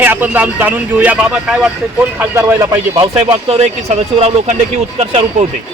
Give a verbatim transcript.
आपण जाणून घेऊया. बाबा काय वाटतंय, कोण खासदार व्हायला पाहिजे, भाऊसाहेब वागचौरे की सदाशिवराव लोखंडे की उत्कर्ष रुपवते?